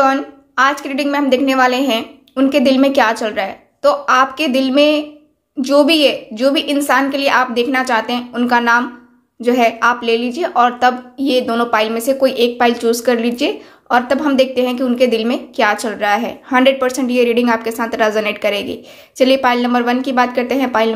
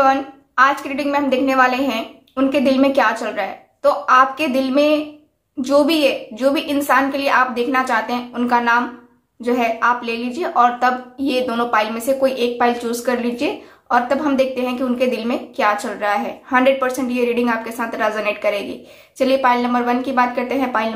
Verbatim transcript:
आज की रीडिंग में हम देखने वाले हैं उनके दिल में क्या चल रहा है। तो आपके दिल में जो भी है, जो भी इंसान के लिए आप देखना चाहते हैं, उनका नाम जो है आप ले लीजिए और तब ये दोनों पाइल में से कोई एक पाइल चूज कर लीजिए और तब हम देखते हैं कि उनके दिल में क्या चल रहा है। हंड्रेड परसेंट ये रीडिंग आपके साथ रेजोनेट करेगी। चलिए पाइल नंबर वन की बात करते हैं। पाइल